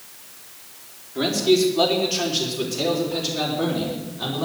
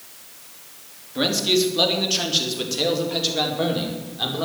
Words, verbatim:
Kerensky is flooding the trenches with tales of Petrograd burning, and